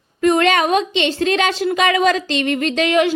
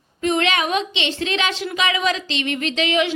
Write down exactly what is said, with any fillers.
पिवळ्या व केशरी राशन कार्ड वरती विविध योजना